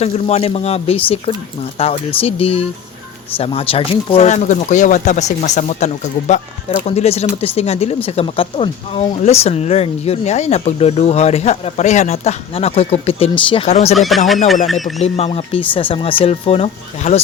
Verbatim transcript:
Good morning mga basic good, mga tao L C D sa mga charging port. Sana magud mo kuya wata basig masamutan o kaguba. Pero kung dili sila mo testingan dili mo sa makaton. Ang lesson learned yun ni ay na pagduduha diha para pareha nata. Na nakoy kompetensya. Karon sa panahon na wala na problema mga pisa sa mga cellphone no. Kaya halos